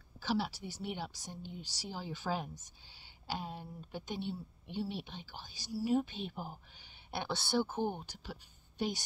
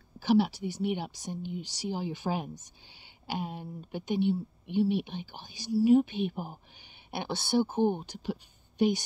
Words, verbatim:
come out to these meetups and you see all your friends, and but then you you meet like all these new people, and it was so cool to put face